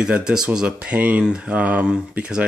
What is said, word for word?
that this was a pain um, because I